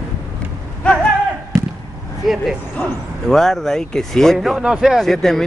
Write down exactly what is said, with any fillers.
Siete. Guarda ahí que siete. Oye, no, no seas siete minutos.